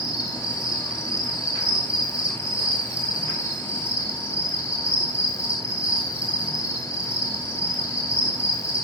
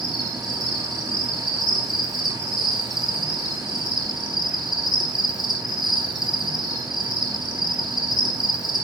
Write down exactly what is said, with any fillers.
(no speech)